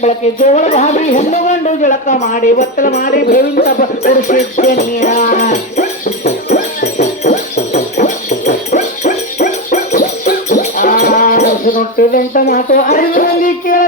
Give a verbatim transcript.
ಬೆಳಗ್ಗೆ ಜೋಳ ಮಾಡಿ ಹೆಣ್ಣು ಗಂಡು ಜಳಕ ಮಾಡಿ ಒತ್ತಲ ಮಾಡಿ ಬೇವಿನ ಉಡಿಸಿದ್ದೇನೆಯ ನೋಟ್ಟಿದಂತ ಮಾತು ಅರಿವು ಮಂದಿ ಕೇಳ